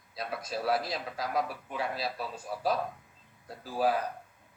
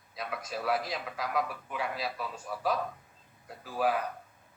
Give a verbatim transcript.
Yang saya ulangi, yang pertama berkurangnya tonus otot, kedua